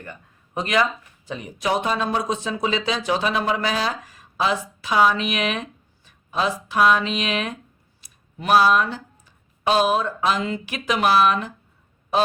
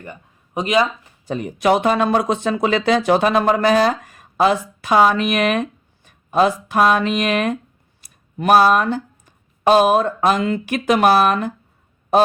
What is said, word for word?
हो गया। चलिए चौथा नंबर क्वेश्चन को लेते हैं। चौथा नंबर में है स्थानीय स्थानीय मान और अंकित मान